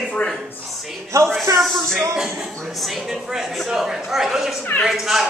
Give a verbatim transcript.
Friends. Satan and Healthcare for some. Satan and Friends. So, all right, those are some great titles.